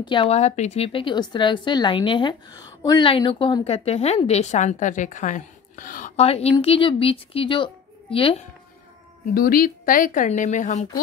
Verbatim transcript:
किया हुआ है पृथ्वी पे कि उस तरह से लाइनें हैं, उन लाइनों को हम कहते हैं देशांतर रेखाएं। और इनकी जो बीच की जो ये दूरी तय करने में हमको